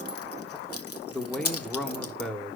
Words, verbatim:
The wave roamer bowed.